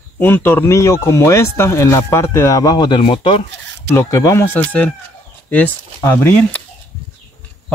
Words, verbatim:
un tornillo como esta en la parte de abajo del motor. Lo que vamos a hacer es abrir